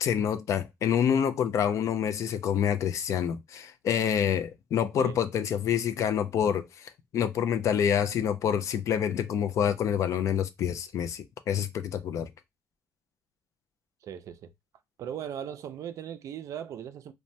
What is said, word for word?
Se nota. En un uno contra uno Messi se come a Cristiano. Eh, no por potencia física, no por, no por mentalidad, sino por simplemente cómo juega con el balón en los pies Messi. Es espectacular. Sí, sí, sí. Pero bueno, Alonso, me voy a tener que ir ya porque ya se hace un